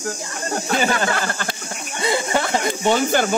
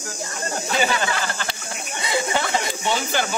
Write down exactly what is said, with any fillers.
बोल सर